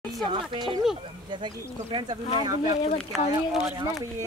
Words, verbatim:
यहाँ पे जैसा कि तो फ्रेंड्स अभी मैं यहाँ पे आपको लेके आया और यहाँ पे ये